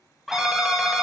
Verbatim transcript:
(no speech)